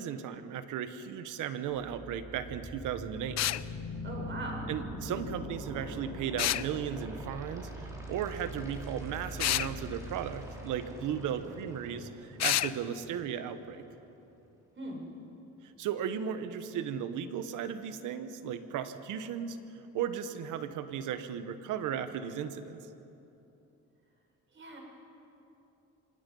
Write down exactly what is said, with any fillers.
in time after a huge salmonella outbreak back in two thousand eight. Oh, wow. And some companies have actually paid out millions in fines or had to recall massive amounts of their product, like Bluebell Creameries after the Listeria outbreak. Hmm. So are you more interested in the legal side of these things, like prosecutions, or just in how the companies actually recover after these incidents?